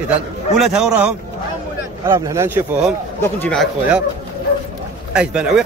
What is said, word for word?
اذا ولادها وراهم راهم هنا نشوفوهم. دوك نجي معاك خويا. اي تبان عويق